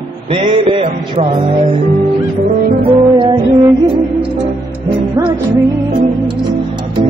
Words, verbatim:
Baby, I'm trying. Boy, I hear you in my dreams.